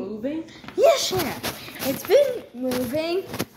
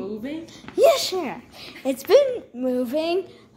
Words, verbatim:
moving? Yeah, sure. It's been moving